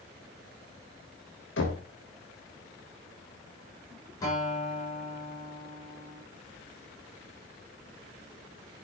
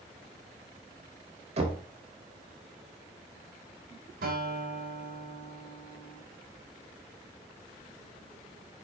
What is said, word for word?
(no speech)